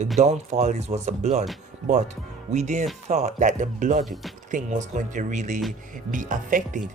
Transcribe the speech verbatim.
The downfall is was the blood, but we didn't thought that the blood thing was going to really be affected.